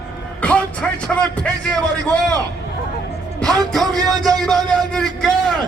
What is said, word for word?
검찰청을 폐지해버리고 방통위원장이 마음에 안 드니까